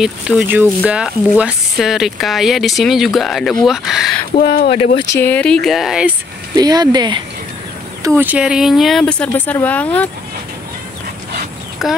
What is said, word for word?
Itu juga buah serikaya. Di sini juga ada buah. Wow, ada buah ceri, guys. Lihat deh. Tuh cerinya besar-besar banget.